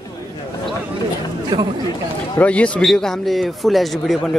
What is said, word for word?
र yes भिडियोको हामीले full HD video पनि